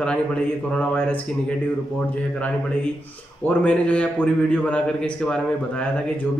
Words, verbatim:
करानी पड़ेगी, corona virus की निगेटिव रिपोर्ट जो है करानी पड़ेगी। और मैंने जो है पूरी वीडियो बना करके इसके बारे में बताया था कि जो भी